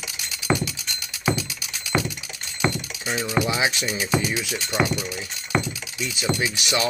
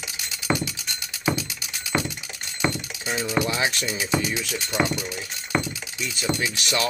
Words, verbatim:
Very relaxing if you use it properly. Beats a big saw.